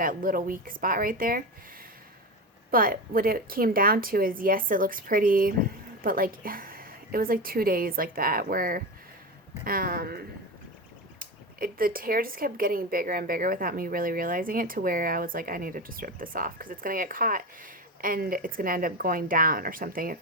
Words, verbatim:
that little weak spot right there. But what it came down to is, yes, it looks pretty, but like it was like two days like that where um, it, the tear just kept getting bigger and bigger without me really realizing it, to where I was like, I need to just rip this off because it's going to get caught and it's going to end up going down or something if,